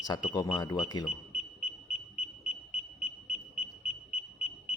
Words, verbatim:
satu koma dua kilo.